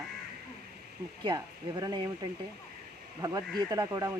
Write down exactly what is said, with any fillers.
ముఖ్య వివరణ ఏమిటంటే భగవద్గీతలో కూడా